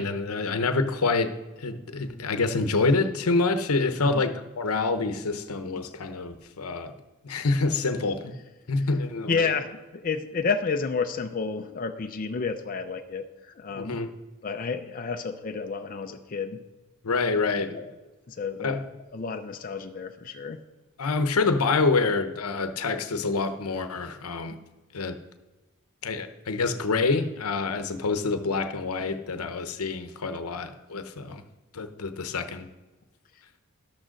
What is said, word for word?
and I never quite, it, it, I guess, enjoyed it too much. It, it felt like the morality system was kind of uh, simple. Yeah, it, it definitely is a more simple R P G. Maybe that's why I like it. Um, mm-hmm. But I, I also played it a lot when I was a kid. Right, right. So uh, a lot of nostalgia there for sure. I'm sure the BioWare uh, text is a lot more, um, uh, I, I guess, gray uh, as opposed to the black and white that I was seeing quite a lot with um, the, the, the second.